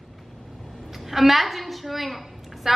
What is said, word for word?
Imagine chewing